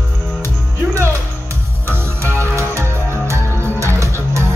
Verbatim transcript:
You know.